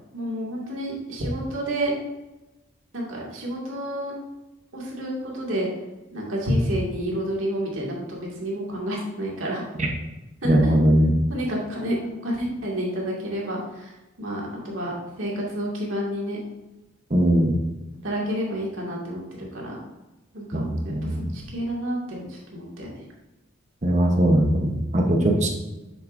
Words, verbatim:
もう本当に仕事で、なんか仕事をすることで、なんか人生に彩りをみたいなこと別にもう考えてないから、いや、本当に。とにかく金、お金さえね、いただければ、まあ、あとは生活の基盤にね、うん。働ければいいかなって思ってるから、なんか、やっぱそっち系だなってちょっと思ったよね。それはそうだと思う。あと、ちょっと